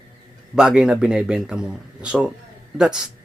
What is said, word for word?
bagay na binebenta mo. So, that's